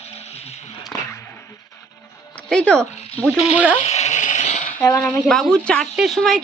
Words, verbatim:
তাই তো বুঝুম বুড়া। এখন আমি বাবু চারটের সময়